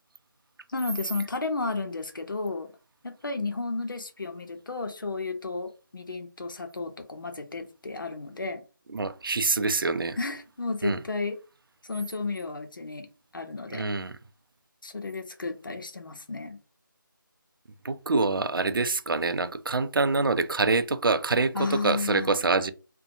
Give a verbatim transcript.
なのでそのタレもあるんですけど、やっぱり日本のレシピを見ると醤油とみりんと砂糖とこう混ぜてってあるので、まあ必須ですよねもう絶対その調味料はうちにあるので、うん、それで作ったりしてますね。僕はあれですかね、なんか簡単なのでカレーとかカレー粉とか、それこそ味